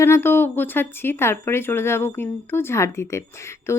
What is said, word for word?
বিছানা তো গোছাচ্ছি, তারপরে চলে যাব কিন্তু ঝাড় দিতে। তো